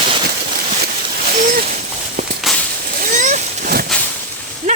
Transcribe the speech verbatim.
Na.